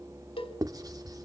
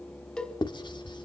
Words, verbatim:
(no speech)